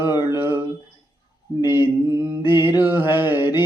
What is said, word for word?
ನಿಂದಿರು ಹರಿ